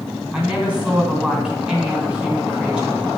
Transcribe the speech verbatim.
I never saw the like in any other human creature.